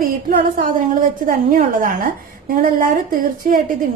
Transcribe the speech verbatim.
വീട്ടിലുള്ള സാധനങ്ങൾ വെച്ച് തന്നെയുള്ളതാണ്. നിങ്ങൾ എല്ലാവരും തീർച്ചയായിട്ടും ഇത്